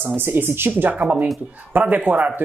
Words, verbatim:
Esse, esse tipo de acabamento para decorar